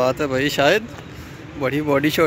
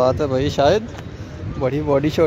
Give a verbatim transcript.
बात है भाई, शायद बड़ी बॉडी शॉट